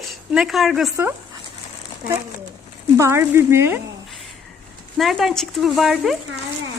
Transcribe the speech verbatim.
Ne kargosu? Barbie. Barbie mi? Evet. Nereden çıktı bu Barbie? Evet.